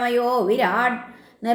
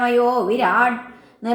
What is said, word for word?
യോ വിരാട്